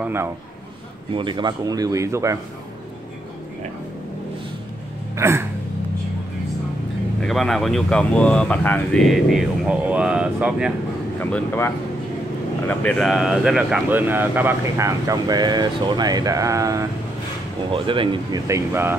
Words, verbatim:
Bác nào mua thì các bác cũng lưu ý giúp em. Để các bác nào có nhu cầu mua mặt hàng gì thì ủng hộ shop nhé. Cảm ơn các bác. Đặc biệt là rất là cảm ơn các bác khách hàng trong cái số này đã ủng hộ rất là nhiệt tình và